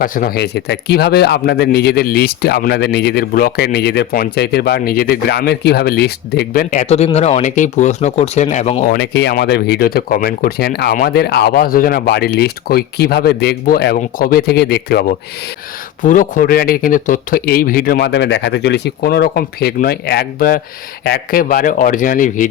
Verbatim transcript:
বাছানো হয়েছে। তাই কীভাবে আপনাদের নিজেদের লিস্ট, আপনাদের নিজেদের ব্লকের, নিজেদের পঞ্চায়েতের বা নিজেদের গ্রামের কিভাবে লিস্ট দেখবেন, এতদিন ধরে অনেকেই প্রশ্ন করছেন এবং অনেকেই আমাদের ভিডিওতে কমেন্ট করছেন আমাদের আবাস যোজনা বাড়ির লিস্ট কই কীভাবে দেখব এবং কবে থেকে দেখতে পাবো। পুরো খুঁটিনাটি কিন্তু তথ্য এই ভিডিওর মাধ্যমে দেখাতে চলেছি, কোনো রকম ফেক নয়, একবার একেবারে অরিজিনালি ভিডিও।